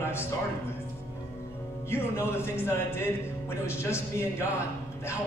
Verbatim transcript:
I started with. You don't know the things that I did when it was just me and God, the help